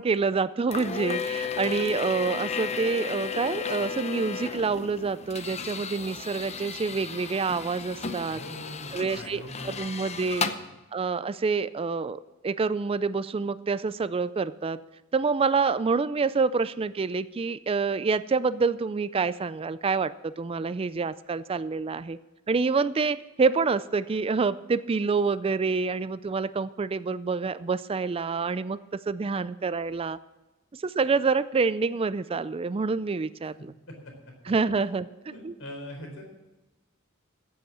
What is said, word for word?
केलं जातं म्हणजे आणि अ, असं ते अ, काय अ, असं म्युझिक लावलं जातं, ज्याच्यामध्ये निसर्गाचे असे वेगवेगळे आवाज असतात. सगळे असे एका रूममध्ये अ, असे अ, एका रूममध्ये बसून मग ते असं सगळं करतात. तर मग मला म्हणून मी असं प्रश्न केले, की अ, याच्याबद्दल तुम्ही काय सांगाल? काय वाटतं तुम्हाला हे जे आजकाल चाललेलं आहे? आणि इव्हन ते हे पण असतं, की अ, ते पिलो वगैरे आणि मग तुम्हाला कम्फर्टेबल बघा बसायला आणि मग तसं ध्यान करायला. असं सगळं जरा ट्रेंडिंगमध्ये चालू आहे म्हणून मी विचारलं. अ, ह्याचं